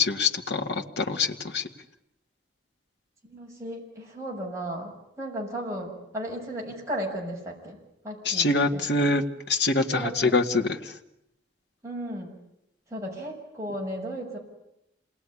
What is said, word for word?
節とかあったら教えてほしい。私、え、そうだな。なんか多分、あれ、いつの、いつから行くんでしたっけ？秋7ですか？月、しちがつ、はちがつです。うん。そうだ、結構ね、ドイツ